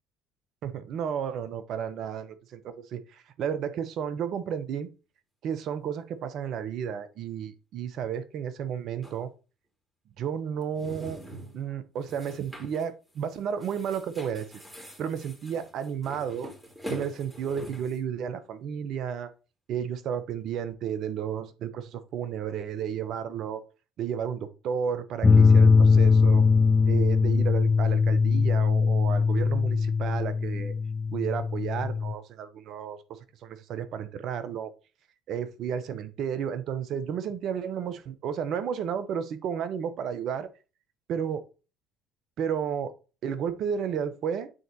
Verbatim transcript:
No, no, no, para nada, no te sientas así. La verdad que son, yo comprendí que son cosas que pasan en la vida y, y sabes que en ese momento yo no, mm, o sea, me sentía, va a sonar muy mal lo que te voy a decir, pero me sentía animado en el sentido de que yo le ayudé a la familia, eh, yo estaba pendiente de los, del proceso fúnebre, de llevarlo, de llevar un doctor para que hiciera el proceso, eh, de ir a la, a la alcaldía o, o al gobierno municipal a que pudiera apoyarnos en algunas cosas que son necesarias para enterrarlo. Eh, fui al cementerio, entonces yo me sentía bien emocionado, o sea, no emocionado, pero sí con ánimo para ayudar, pero, pero el golpe de realidad fue